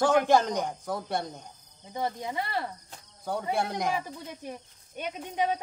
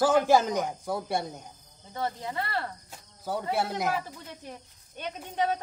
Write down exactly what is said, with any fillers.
सौ रुपया में ले सौ रुपया में ले दो दिया ना सौ रुपया में ले। एक दिन देवे